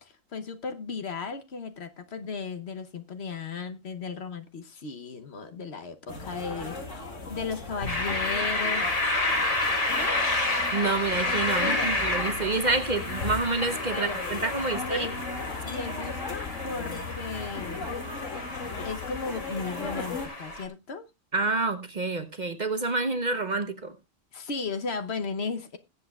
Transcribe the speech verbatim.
Fue súper viral, que se trata pues de, de los tiempos de antes, del romanticismo, de la época de, de los caballeros. No, mira que no, no lo he visto. ¿Y sabe que más o menos que trata, trata como de historia? Es porque es como muy romántica, ¿cierto? Ah, ok, ok. ¿Te gusta más el género romántico? Sí, o sea, bueno, en ese.